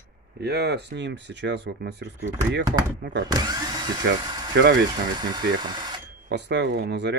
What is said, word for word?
Я с ним сейчас вот в мастерскую приехал. Ну как сейчас? Вчера вечером я с ним приехал. Поставил его на зарядку.